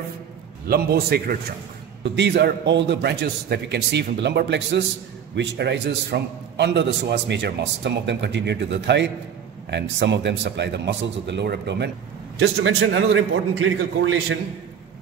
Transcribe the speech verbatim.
lumbosacral trunk. So these are all the branches that we can see from the lumbar plexus, which arises from under the psoas major muscle. Some of them continue to the thigh, and some of them supply the muscles of the lower abdomen. Just to mention another important clinical correlation